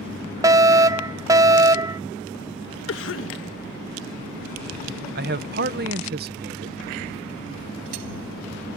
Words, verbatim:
I have partly anticipated